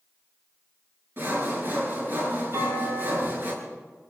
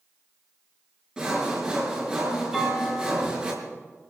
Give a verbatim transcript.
(no speech)